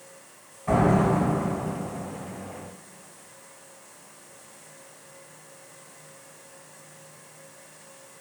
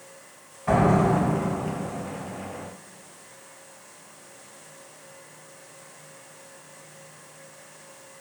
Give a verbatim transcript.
(no speech)